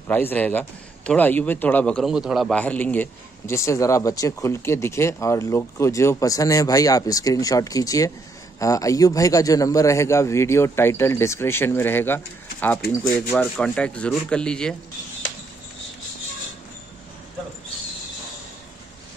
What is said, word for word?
Price रहेगा। थोड़ा यूँ पे थोड़ा बकरों को थोड़ा बाहर लेंगे जिससे ज़रा बच्चे खुल के दिखे और लोग को जो पसंद है भाई आप स्क्रीनशॉट खींचिए। अय्यूब भाई का जो नंबर रहेगा वीडियो टाइटल डिस्क्रिप्शन में रहेगा, आप इनको एक बार कांटेक्ट ज़रूर कर लीजिए।